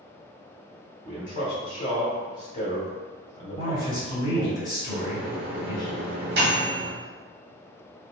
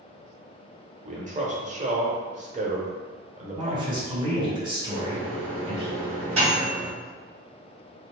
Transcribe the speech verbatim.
We entrust the shark, scarab, and the Boniface believed this story, and